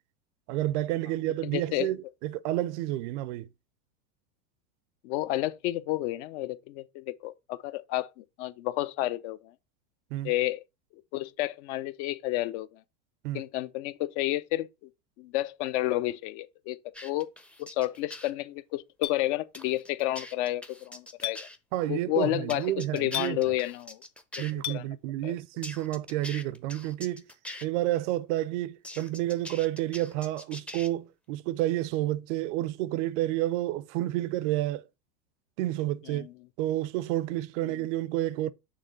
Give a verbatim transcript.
अगर बैकएंड के लिया तो जैसे वीएक्स एक अलग चीज होगी ना भाई। वो अलग चीज हो गई ना भाई, लेकिन जैसे देखो, अगर आप आज बहुत सारे लोग हैं, हम्म। जैसे फुल स्टैक मान लीजिए एक हजार लोग हैं, हम्म। लेकिन कंपनी को चाहिए सिर्फ दस पंद्रह लोग ही चाहिए, तो एक तो वो शॉर्टलिस्ट करने के लिए कुछ तो करेगा ना, डीएसए का राउंड कराएगा, कुछ राउंड कराएगा। हाँ वो, ये वो तो है, अलग बात है, ये उस पर है, ये डिमांड हो है। या ना हो, लेकिन बिल्कुल कराना बिल्कुल, पड़ता ये है। इस चीज से मैं आपकी एग्री करता हूँ, क्योंकि कई बार ऐसा होता है कि कंपनी का जो क्राइटेरिया था उसको उसको चाहिए सौ बच्चे, और उसको क्राइटेरिया को फुलफिल कर रहा है तीन सौ बच्चे, हम्म। तो उसको शॉर्ट लिस्ट करने के लिए उनको एक और